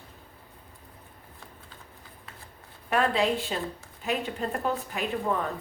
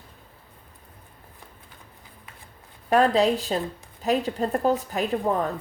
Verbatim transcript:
Foundation. Page of Pentacles, Page of Wands.